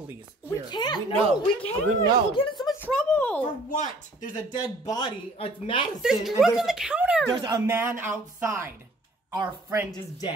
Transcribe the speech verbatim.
Please. We Here. can't. We, no, no, we can't. We know. We'll get in so much trouble. For what? There's a dead body. It's Madison. There's drugs on the counter. There's a man outside. Our friend is dead.